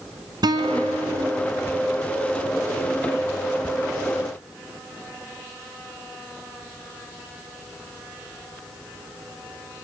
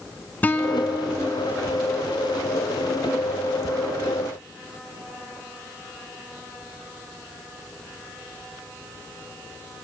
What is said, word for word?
(no speech)